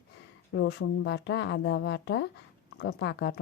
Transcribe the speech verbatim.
রসুন বাটা, আদা বাটা, পাকা